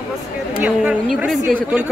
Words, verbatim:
У них брызгается только